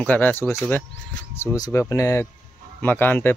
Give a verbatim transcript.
कर रहा है सुबह सुबह सुबह सुबह अपने मकान पे